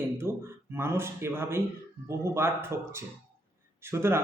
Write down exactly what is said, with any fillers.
কিন্তু মানুষ এভাবেই বহুবার ঠকছে। সুতরাং